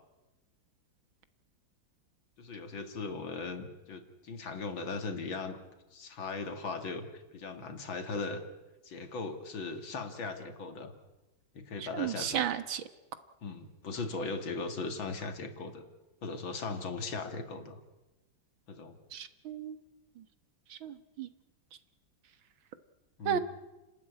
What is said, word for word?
就是有些字我们就经常用的，但是你要猜的话就比较难猜。它的结构是上下结构的，你可以把它上想成，下结构。嗯，不是左右结构，是上下结构的，或者说上中下结构的那种。上上一，那嗯，